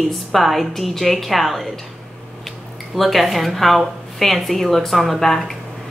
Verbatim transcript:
by D J Khaled. Look at him, how fancy he looks on the back.